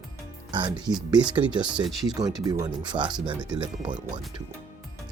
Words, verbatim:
And he's basically just said she's going to be running faster than at eleven point one two.